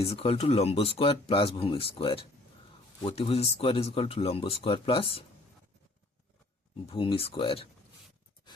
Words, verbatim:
is equal to লম্ব square plus ভূমি square, অতিভুজ স্কয়ার is equal to লম্ব স্কয়ার প্লাস ভূমি স্কয়ার।